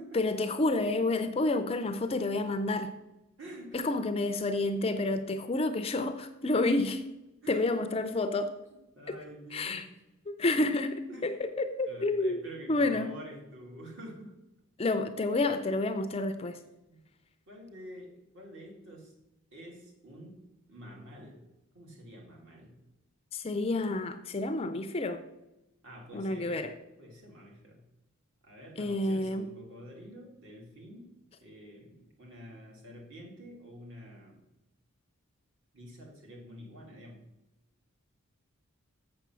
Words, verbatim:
Pero te juro, eh, voy- después voy a buscar una foto y te voy a mandar. Es como que me desorienté, pero te juro que yo lo vi. Te voy a mostrar foto. Ay, Dios. Eh, espero que Bueno, corrobores tu... lo- te voy a, te lo voy a mostrar después. ¿Cuál de, cuál de estos es un mamal? ¿Cómo sería mamal? Sería, ¿será mamífero? Ah, puede O nada que ser, ver. puede ser mamífero. A ver, las opciones Eh, son cocodrilo, delfín, eh, una serpiente o una lizard, sería como una iguana, digamos.